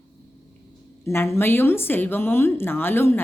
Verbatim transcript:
நன்மையும் செல்வமும் நாளும்